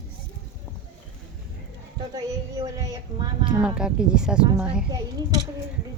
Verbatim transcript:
તો તો એવી ઓલા એક મામા અમાર કાકીજી સાસુમાં હે